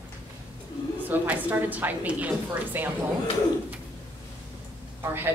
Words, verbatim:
So if I started typing in, for example, our head